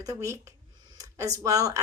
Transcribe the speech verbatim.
the week, as well